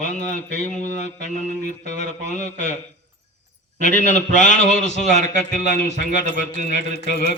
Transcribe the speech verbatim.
ಬಂದ ಕೈ ಮುಗಿದ ಕಣ್ಣನ್ನು ನೀರು ತೆಗೆದಾರಪ್ಪ ಅಂಗಕ್ಕ ನಡಿ ನನ್ನ ಪ್ರಾಣ ಹೋಗಿಸೋದು ಹರಕತ್ತಿಲ್ಲ ನಿಮ್ಮ ಸಂಗಾಟ ಬರ್ತೀನಿ ನಡ್ರಿ ಕೇಳ್ಬೇಕು